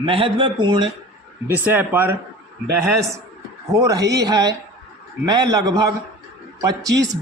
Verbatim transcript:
महत्वपूर्ण विषय पर बहस हो रही है। मैं लगभग पच्चीस